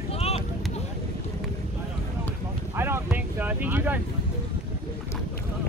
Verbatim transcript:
I don't think so. I think you guys